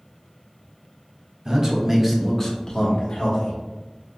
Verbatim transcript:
That's what makes them look so plump and healthy.